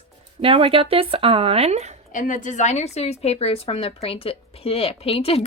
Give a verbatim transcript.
Now I got this on. And the Designer Series paper is from the Painted, Painted